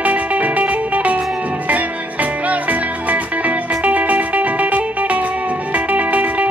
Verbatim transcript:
(no speech)